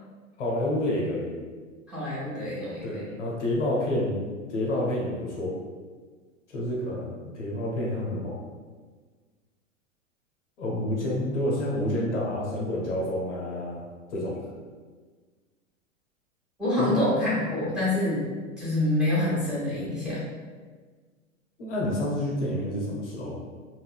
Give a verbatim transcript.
好莱坞的演员，对，然后谍报片，谍报片也不错，就是可能谍报片像什么，呃，无间，如果是像《无间道》啊、《神鬼交锋》啊这种的，就是我好像都有看过，但是就是没有很深的印象。那你上次去电影院是什么时候？